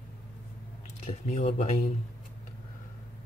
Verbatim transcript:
ثلاثمية وأربعين